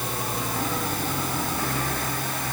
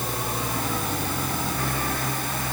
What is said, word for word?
(no speech)